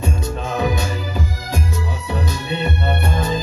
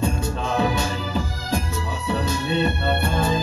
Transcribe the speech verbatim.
(no speech)